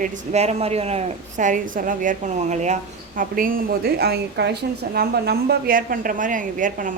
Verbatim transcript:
வேறு மாதிரியான சாரீஸ் எல்லாம் வியர் பண்ணுவாங்க இல்லையா, அப்படிங்கும்போது அவங்க கலெக்ஷன்ஸ் நம்ம நம்ம வியர் பண்ணுற மாதிரி அவங்க வியர் பண்ண